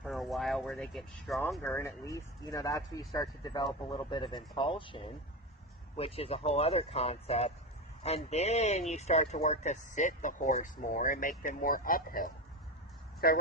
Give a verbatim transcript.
for a while where they get stronger, and at least, you know, that's where you start to develop a little bit of impulsion, which is a whole other concept. And then you start to work to sit the horse more and make them more uphill.